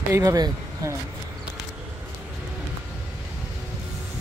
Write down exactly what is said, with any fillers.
এইভাবে হ্যাঁ